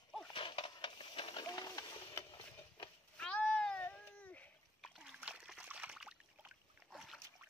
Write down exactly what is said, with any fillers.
Oh. Oh. Ah.